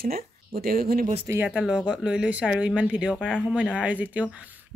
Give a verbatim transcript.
কিনা গোটেইখিনি বস্তু ইয়াতে লগত লৈ লৈছো আৰু ইমান ভিডিঅ' কৰাৰ সময় নহয় আৰু যেতিয়াও